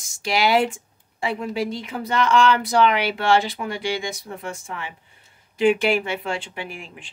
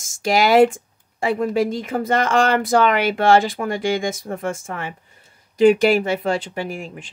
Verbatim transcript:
scared, like, when Bendy comes out. Oh, I'm sorry, but I just want to do this for the first time. Do a gameplay footage of Bendy Ink Machine.